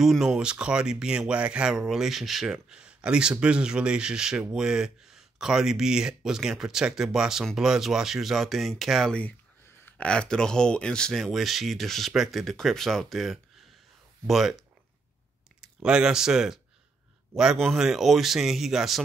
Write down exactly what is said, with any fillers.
do know is Cardi B and Wack have a relationship, at least a business relationship, where Cardi B was getting protected by some Bloods while she was out there in Cali after the whole incident where she disrespected the Crips out there. But like I said, Wack one hundred always saying he got some